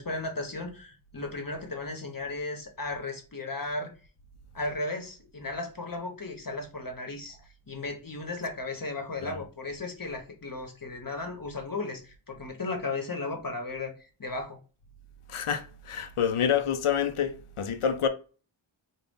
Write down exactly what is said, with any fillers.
para natación, lo primero que te van a enseñar es a respirar al revés. Inhalas por la boca y exhalas por la nariz. Y, met- y hundes la cabeza debajo del agua. Claro. Por eso es que la ge- los que nadan usan goggles, porque meten la cabeza en el agua para ver debajo. Pues mira, justamente, así tal cual.